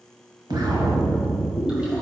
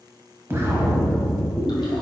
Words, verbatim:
(no speech)